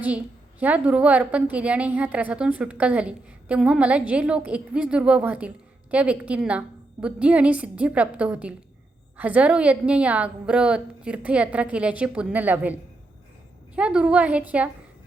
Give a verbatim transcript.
जी ह्या दुर्वा अर्पण केल्याने ह्या त्रासातून सुटका झाली, तेव्हा मला जे लोक एकवीस दुर्वा वाहतील त्या व्यक्तींना बुद्धी आणि सिद्धी प्राप्त होतील. हजारो यज्ञयाग, व्रत, तीर्थयात्रा केल्याचे पुण्य लाभेल. ह्या दुर्वा आहेत ह्या